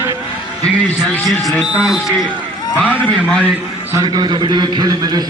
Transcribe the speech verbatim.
Degree Celsius रहता है। उसके बाद में हमारे सर्कल कबड्डी के खेल मेले